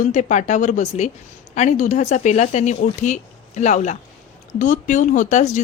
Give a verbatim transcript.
ते पाटावर बसले आणि दुधाचा पेला त्यांनी ओठी लावला. दूध पिऊन होताच